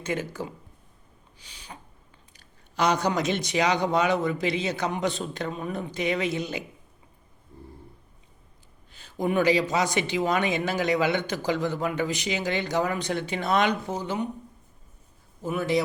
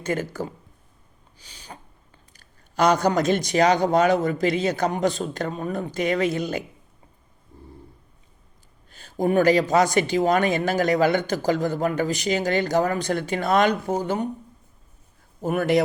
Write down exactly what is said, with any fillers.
இருக்கும். ஆக மகிழ்ச்சியாக வாழ ஒரு பெரிய கம்பசூத்திரம் ஒன்றும் தேவையில்லை. உன்னுடைய பாசிட்டிவான எண்ணங்களை வளர்த்து கொள்வது போன்ற விஷயங்களில் கவனம் செலுத்தினால் போதும். உன்னுடைய